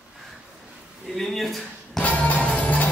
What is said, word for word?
Или нет?